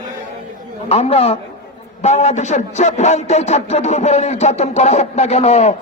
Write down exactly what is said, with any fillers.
আমরা বাংলাদেশের যে প্রান্তে ছাত্রদের উপরে নির্যাতন করা হোক না কেন,